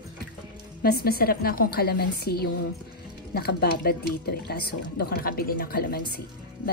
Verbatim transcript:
Mas masarap nga kung kalamansi yung nakababad dito eh. Kaso, doon ko nakabili ng kalamansi.